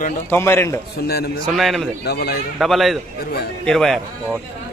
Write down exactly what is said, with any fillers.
తొంభై రెండు సున్నా ఎనిమిది సున్నా ఎనిమిది డబల్ ఐదు డబల్ ఐదు ఇరవై ఆరు. ఓకే.